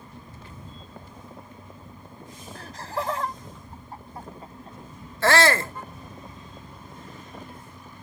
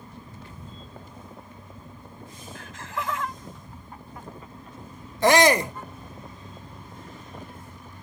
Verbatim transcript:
Hey!